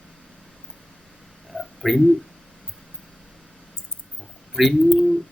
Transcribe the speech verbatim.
uh, print print